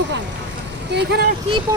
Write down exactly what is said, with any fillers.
এখানে আর কি